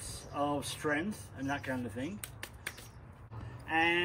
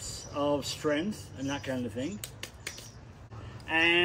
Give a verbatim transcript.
of strength and that kind of thing. And